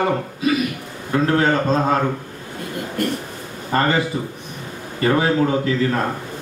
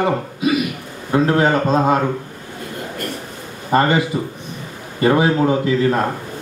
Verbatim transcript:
రెండు వేల పదహారు ఆగస్టు ఇరవై మూడవ తేదీన